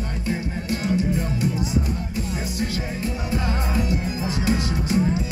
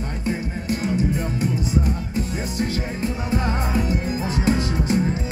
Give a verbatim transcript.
tá entendendo? A vida pulsa, desse jeito não dá.